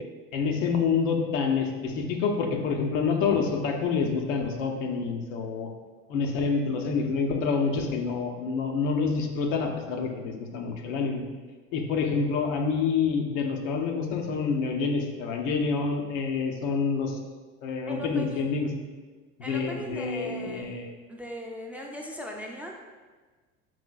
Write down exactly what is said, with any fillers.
en ese mundo tan específico, porque por ejemplo no a todos los otaku les gustan los openings o, o necesariamente los endings. Me he encontrado muchos que no, no, no los disfrutan a pesar de que les gusta mucho el anime. Y por ejemplo, a mí de los que más me gustan son Neon Genesis Evangelion, eh, son los eh, El openings y opening, endings el de, opening de, de, de, de Neon Genesis Evangelion